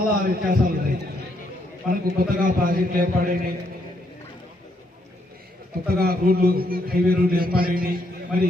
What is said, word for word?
చాలా వ్యత్యాసాలు ఉన్నాయి. మనకు కొత్తగా ప్రాజెక్టులు ఏర్పడైనాయి, కొత్తగా రోడ్లు హైవే రోడ్లు ఏర్పడైనాయి. మరి